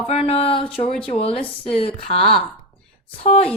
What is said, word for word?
Governor George Wallace가 서